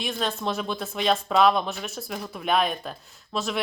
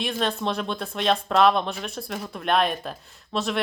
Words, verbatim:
бізнес, може бути своя справа, може ви щось виготовляєте, може ви